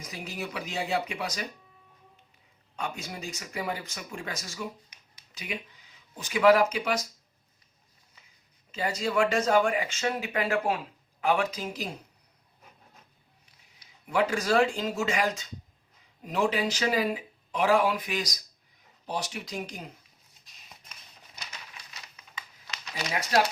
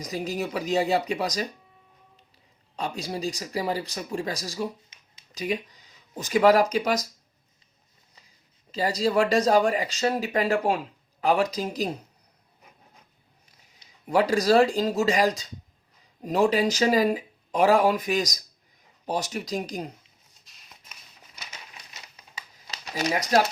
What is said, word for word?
Thinking के ऊपर दिया गया आपके पास है, आप इसमें देख सकते हैं हमारे सब पूरे पैसेज को, ठीक है। उसके बाद आपके पास क्या चाहिए, what does our action depend upon our thinking, what result in good health, no tension and aura on face, positive thinking. And next आप